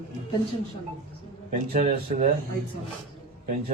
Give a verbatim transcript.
Pension pension ಎಷ್ಟಿದೆ? Pension